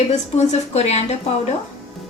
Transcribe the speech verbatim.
tablespoons of coriander powder,